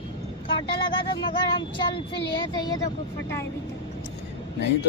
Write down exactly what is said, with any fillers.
कांटा लगा था मगर हम चल फिर लिए थे, ये देखो फटा है अभी तक नहीं तो